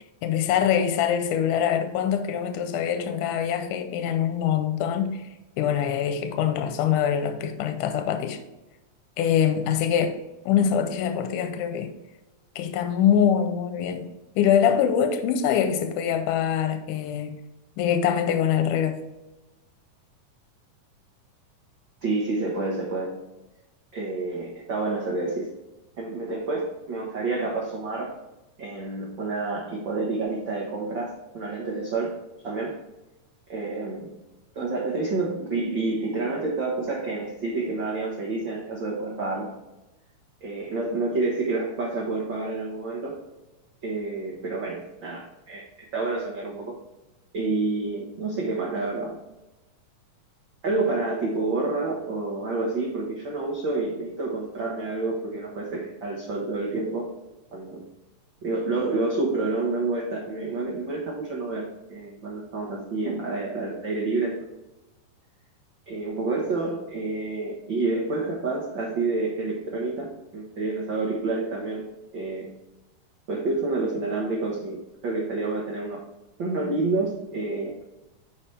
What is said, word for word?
Empecé a revisar el celular a ver cuántos kilómetros había hecho en cada viaje, eran un montón. Y bueno, ya dije, con razón me duelen los pies con esta zapatilla. Eh, así que unas zapatillas deportivas creo que, que está muy, muy bien. Y lo del Apple Watch, no sabía que se podía pagar eh, directamente con el reloj. Sí, sí, se puede, se puede. Eh, está bueno eso que decís. Em, Después me gustaría capaz sumar en una hipotética lista de compras unos lentes de sol también. Eh, o sea, te estoy diciendo li- li- literalmente todas cosas que necesite y que me harían feliz en el caso de poder pagarlo. Eh, no, no quiere decir que las vaya a poder pagar en algún momento, eh, pero bueno, nada, eh, está bueno soñar un poco. Y no sé qué más, la verdad. Algo para tipo gorra o algo así, porque yo no uso y necesito comprarme algo porque me parece que está al sol todo el tiempo. Cuando- digo, lo, lo sufro, ¿no? No me molesta, me, mole- me molesta mucho no ver eh, cuando estamos así al aire, al aire libre. Eh, un poco eso, eh, y después capaz así de electrónica, me gustaría unos auriculares también. Eh, pues estoy usando los inalámbricos y creo que estaría bueno tener unos, unos lindos. eh,